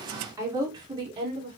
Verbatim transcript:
I vote for the end of